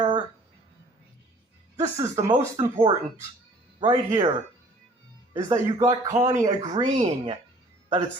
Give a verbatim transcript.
This is the most important right here, is that you got Connie agreeing that it's